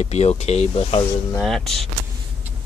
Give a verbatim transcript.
be okay, but other than that,